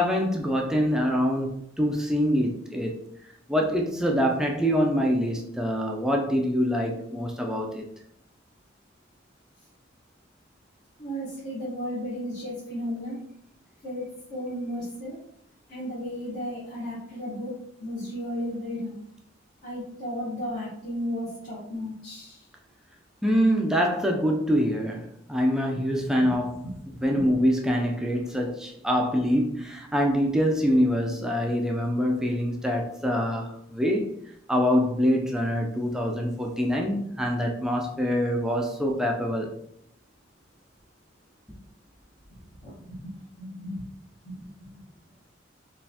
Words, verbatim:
Haven't gotten around to seeing it yet. What it's uh, definitely on my list. Uh, what did you like most about it? Honestly, the world building is just phenomenal. Felt so immersive, and the way they adapted the book was really well done. I thought the acting was top notch. Hmm, that's a good to hear. I'm a huge fan of when movies can create such a belief and details universe. I remember feeling that uh, way about Blade Runner twenty forty-nine, and the atmosphere was so palpable.